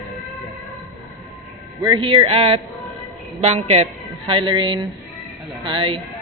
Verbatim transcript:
We're here at Banquet. Hi, Lorraine. Hello. Hi.